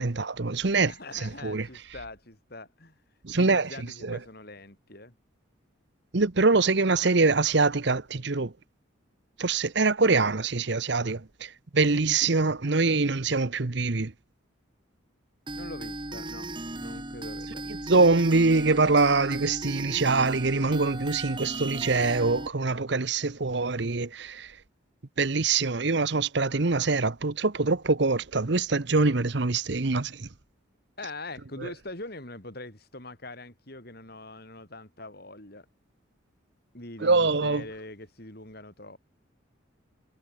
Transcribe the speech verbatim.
Tentato, ma su Netflix pure. Ci sta, ci sta. Su Quelli asiatici Netflix. poi sono lenti, eh. No, però lo sai che è una serie asiatica, ti giuro, forse era coreana, sì, sì, asiatica. Bellissima, noi non siamo più vivi. Non l'ho vista, no, non credo averla Sugli vista. zombie che parla di questi liceali che rimangono chiusi in questo liceo con un'apocalisse fuori. Bellissimo, io me la sono sperata in una sera, purtroppo troppo corta, due stagioni me le sono viste in una sera. Ah, ecco, due stagioni me ne potrei stomacare anch'io che non ho, non ho tanta voglia di, Però di serie che si dilungano troppo.